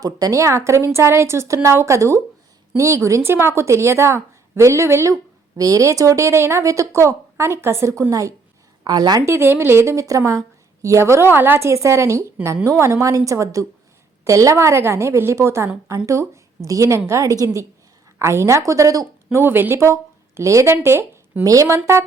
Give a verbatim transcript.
పుట్టనే ఆక్రమించాలని చూస్తున్నావు కదూ? నీ గురించి మాకు తెలియదా? వెళ్ళు వెళ్ళు, వేరే చోటేదైనా వెతుక్కో అని కసురుకున్నాయి. అలాంటిదేమీ లేదు మిత్రమా, ఎవరో అలా చేశారని నన్నూ అనుమానించవద్దు. తెల్లవారగానే వెళ్ళిపోతాను అంటూ దీనంగా అడిగింది. అయినా కుదరదు, నువ్వు వెళ్ళిపో, లేదంటే మేమంతా